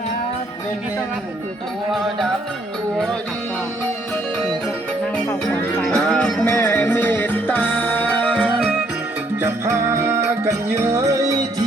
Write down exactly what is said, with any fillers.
ยินดีต้อนรับสู่ตัวดับตัวดีหากแม่เมตตาจะพากันเย้ย